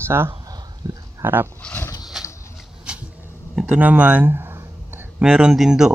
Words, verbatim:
sa harap. Ito naman, meron din doon.